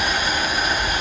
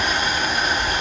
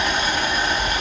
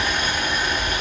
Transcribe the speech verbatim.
(no speech)